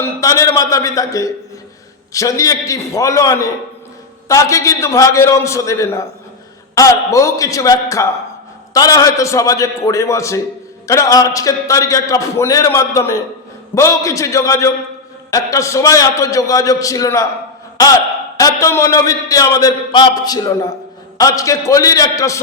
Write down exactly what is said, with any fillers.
সন্তানের মাতা পিতাকে যদি একটি ফল আনে তাকে কিন্তু ভাগের অংশ দেবে না। আর বহু কিছু ব্যাখ্যা তারা হয়তো সমাজে করে বসে, কারণ আজকের তারিখে একটা ফোনের মাধ্যমে বহু কিছু যোগাযোগ, একটা সময় এত যোগাযোগ ছিল না, আর এত মনোবৃত্তি আমাদের পাপ ছিল না। আজকে কলির একটা